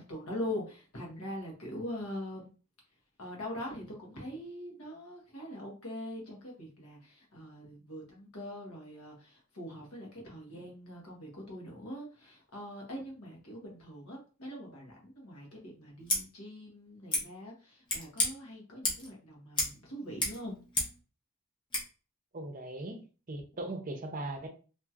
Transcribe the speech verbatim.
tuồng đó luôn. Thành ra là, kiểu, ờ, ờ, đâu đó thì tôi cũng thấy nó khá là ok trong cái việc là, ờ, vừa tăng cơ rồi, ờ, phù hợp với lại cái thời gian, ơ, công việc của tôi nữa. Ờ, ê, nhưng mà, kiểu, bình thường á, mấy lúc mà bà rảnh ngoài cái việc mà đi gym này ra á, bà có hay có những cái hoạt động nào thú vị nữa hông? Ừ, đấy, thì tôi cũng kể cho bà đấy.